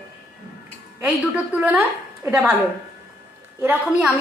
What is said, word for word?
এই দুটোর তুলনায় এটা ভালো। এরকমই আমি